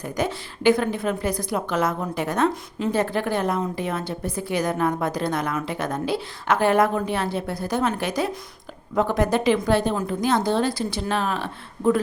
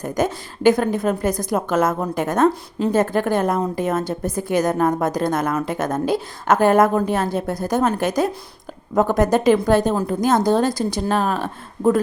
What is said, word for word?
అయితే different different ప్లేసెస్లో ఒక్కలాగా ఉంటాయి కదా, ఇంకా ఎక్కడెక్కడ ఎలా ఉంటాయో అని చెప్పేసి కేదార్నాథ్, బద్రీనాథ్ అలా ఉంటాయి కదండి, అక్కడ ఎలాగ ఉంటాయో అని చెప్పేసి అయితే మనకైతే ఒక పెద్ద టెంపుల్ అయితే ఉంటుంది. అందులోనే చిన్న చిన్న గుడులు